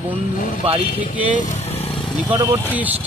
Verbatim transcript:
বন্ধুর বাড়ি থেকে নিকটবর্তী